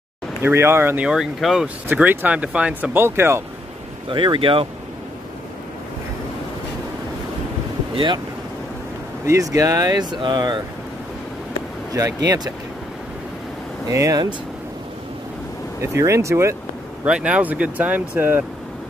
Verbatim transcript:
Here we are on the Oregon coast. It's a great time to find some bull kelp. So here we go. Yep. These guys are gigantic. And if you're into it, right now is a good time to